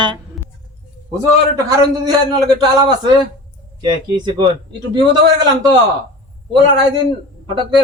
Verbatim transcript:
হুজুর একটু কারণ যদি নলে একটু আলাপ আছে কে কি হইছে কোন একটু বিপদ হয়ে গেলাম তো পোলা রাই দিন হঠাৎ